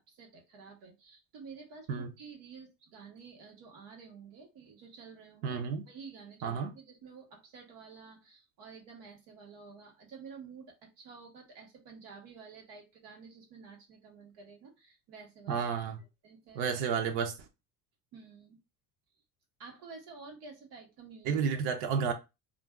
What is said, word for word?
Upset है, खराब है, तो मेरे पास हम्म। पूरी रील्स गाने अ, जो आ रहे होंगे कि जो चल रहे होंगे, हम्म। हम्म। वही गाने हाँ हाँ। चलेंगे जिसमें वो अपसेट वाला और एकदम ऐसे वाला होगा। जब मेरा मूड अच्छा होगा तो ऐसे पंजाबी वाले टाइप के गाने जिसमें नाचने का मन करेगा, वैसे वाले हाँ रहते हैं फिर। वैसे वाले बस। हम्म। आपको वैसे और कैसे टाइप का ये भी म्यूजिक? रिलेट जाते हैं और गाने